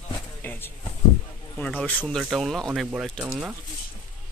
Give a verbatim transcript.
এই যে ওনাটা হবে সুন্দর একটা ওড়না, অনেক বড় একটা ওড়না।